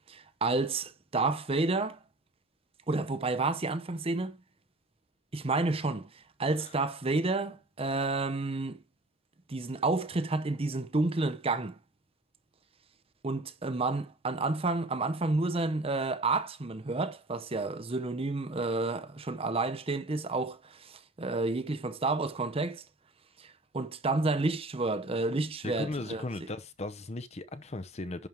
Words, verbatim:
als Darth Vader, oder wobei war es die Anfangsszene? Ich meine schon, als Darth Vader ähm, diesen Auftritt hat in diesem dunklen Gang und äh, man an Anfang, am Anfang nur sein äh, Atmen hört, was ja synonym äh, schon alleinstehend ist, auch äh, jeglich von Star Wars Kontext, und dann sein Lichtschwert, äh, Lichtschwert. Sekunde, Sekunde, äh, das, das ist nicht die Anfangsszene, das